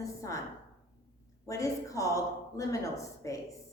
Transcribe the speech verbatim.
the sun, what is called liminal space.